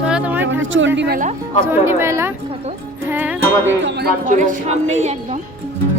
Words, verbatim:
তোমার চণ্ডী মেলা চণ্ডী মেলা হ্যাঁ আমাদের সামনেই একদম